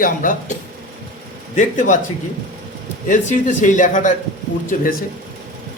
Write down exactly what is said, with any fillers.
আমরা দেখতে পাচ্ছি কি এলসিডিতে সেই লেখাটা উঠছে ভেসে,